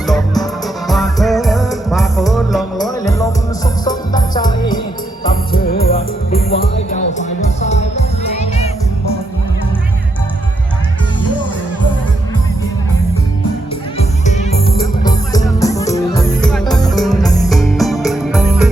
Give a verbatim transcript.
ลมพาเธอพาเธอลองลอยเล่นลมสุขสมตั้งใจตามเชื่อดึงไว้ดาวฝ่ายมาสายและมอง